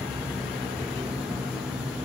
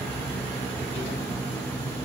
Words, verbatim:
(no speech)